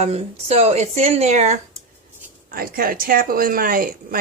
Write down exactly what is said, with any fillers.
Um, so it's in there. I kind of tap it with my, my